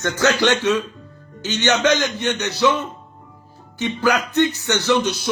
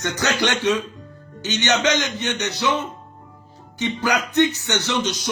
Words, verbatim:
C'est très clair que il y a bel et bien des gens qui pratiquent ces genres de choses.